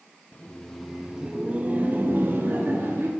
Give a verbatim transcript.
(no speech)